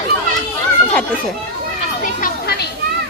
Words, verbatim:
ছাড়তেছে